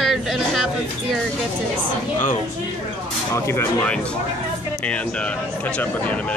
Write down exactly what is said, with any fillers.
And a half of your gift is. Oh, I'll keep that in mind and uh, catch up with you in a minute.